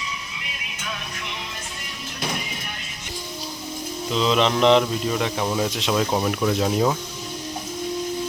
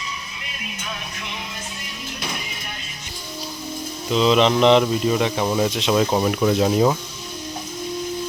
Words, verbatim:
তো রান্নার ভিডিওটা কেমন হয়েছে সবাই কমেন্ট করে জানিও।